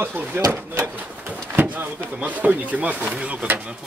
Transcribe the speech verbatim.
Масло сделать на этом. А, вот это, отстойники масла внизу, которые находятся.